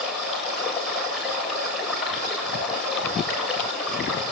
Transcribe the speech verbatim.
(no speech)